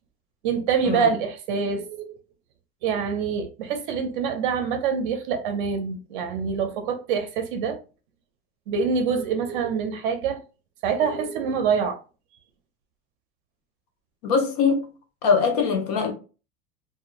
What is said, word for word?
ينتمي بقى إمم. الإحساس، يعني باحس الانتماء ده عامةً بيخلق أمان، يعني لو فقدت إحساسي ده بإني جزء مثلًا من حاجة، ساعتها هاحس إن أنا ضايعة. بُصّي، أوقات الانتماء